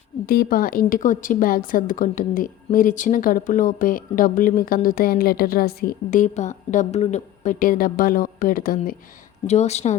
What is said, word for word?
దీప ఇంటికి వచ్చి బ్యాగ్ సర్దుకుంటుంది. మీరిచ్చిన గడుపులోపే డబ్బులు మీకు అందుతాయని లెటర్ రాసి దీప డబ్బులు పెట్టే డబ్బాలో పెడుతుంది. జ్యోత్స్న